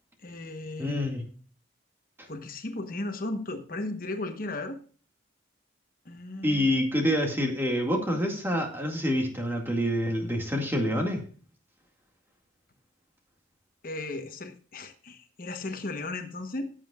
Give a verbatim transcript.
Mm, Eh, porque sí, pues tenés razón, to- parece que tiré cualquiera, a ver. Eh, ¿Y qué te iba a decir? Eh, ¿vos conocés a, no sé si viste una peli de, de Sergio Leone? eh, Ser- ¿Era Sergio León entonces?